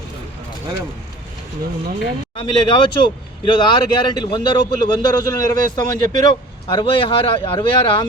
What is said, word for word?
హామీలే కావచ్చు. ఈరోజు ఆరు గ్యారెంటీలు వంద రూపాయలు వంద రోజులు నెరవేరుస్తామని చెప్పారు. అరవై ఆరు అరవై ఆరు హామీ